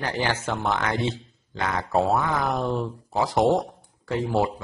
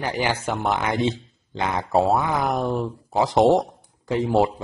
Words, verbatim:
e ét em i đê là có có số cây một